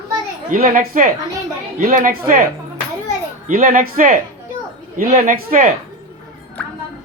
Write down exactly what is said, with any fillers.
இல்ல நெக்ஸ்ட் இல்ல நெக்ஸ்ட் இல்ல நெக்ஸ்ட் இல்ல நெக்ஸ்ட்